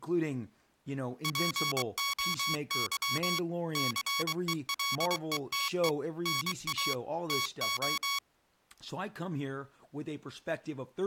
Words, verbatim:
including, you know, Invincible, Peacemaker, Mandalorian, every Marvel show, every D C show, all this stuff, right? So I come here with a perspective of